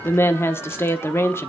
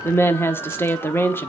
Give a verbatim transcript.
The man has to stay at the ranch